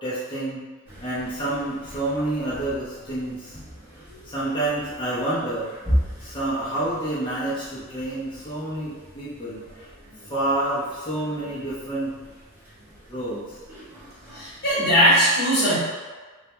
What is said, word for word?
testing, and some so many other things. Sometimes I wonder some, how they manage to train so many people for so many different roles. Yeah, that's true, sir.